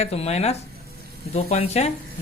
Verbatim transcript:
तो माइनस दो पंचे